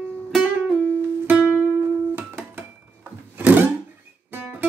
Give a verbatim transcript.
(no speech)